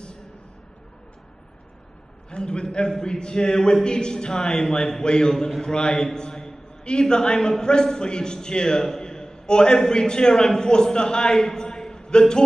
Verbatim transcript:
And with every tear, with each time I've wailed and cried, either I'm oppressed for each tear, or every tear I'm forced to hide. The